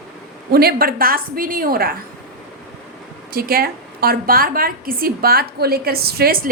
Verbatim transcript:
उन्हें बर्दाश्त भी नहीं हो रहा, ठीक है, और बार बार किसी बात को लेकर स्ट्रेस